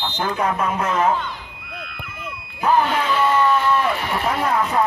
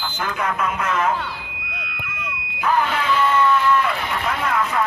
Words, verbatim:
Hasilkan Bang Belo. Bang Belo. Pertanyaan